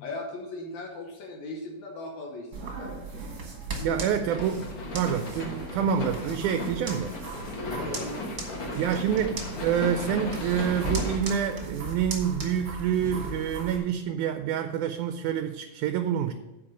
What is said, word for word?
Hayatımızı internet otuz sene değiştirdiğinden daha fazla değiştirdi. Ya evet ya bu, pardon, tamamladım. Bir şey ekleyeceğim de. Ya şimdi e, sen e, bu ilmenin büyüklüğüne ilişkin bir, bir arkadaşımız şöyle bir şeyde bulunmuş.